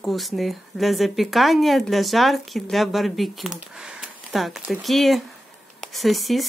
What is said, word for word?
вкусные для запекания, для жарки, для барбекю. Так, такие сосиски